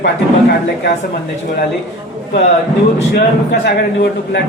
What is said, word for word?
पाठिंबा काढला की असं म्हणण्याची वेळ आली. शहर विकास आघाडी निवडणूक